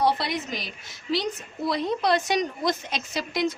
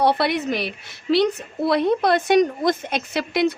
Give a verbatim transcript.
offer is made means वही person उस acceptance